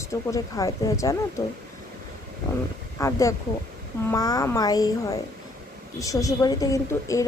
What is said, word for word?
কষ্ট করে খাওয়াতে হয় জানো তো। আর দেখো মা মাই হয়, শ্বশুরবাড়িতে কিন্তু এর